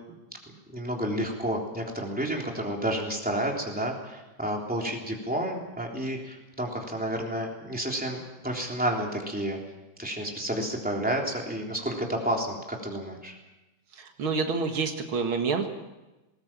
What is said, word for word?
немного легко некоторым людям, которые даже не стараются, да, а, получить диплом, а, и потом как-то, наверное, не совсем профессиональные такие, точнее, специалисты появляются, и насколько это опасно, как ты думаешь? Ну, я думаю, есть такой момент.